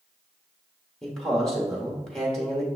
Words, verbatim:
He paused a little, panting in the